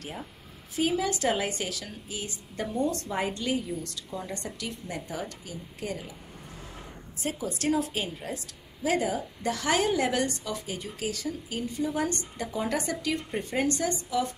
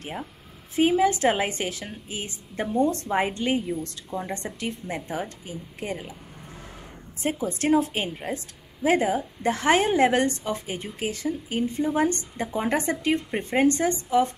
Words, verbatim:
India, female sterilization is the most widely used contraceptive method in Kerala. It's a question of interest whether the higher levels of education influence the contraceptive preferences of